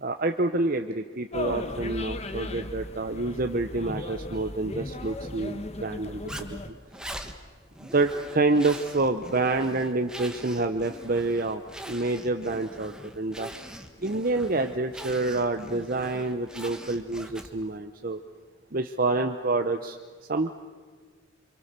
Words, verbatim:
Uh, I totally agree. People often uh, forget that uh, usability matters more than just looks, mm, brand, and visibility. That kind of uh, brand and impression have left by uh, major brands out there. And uh, Indian gadgets are uh, designed with local users in mind. So, which foreign products, some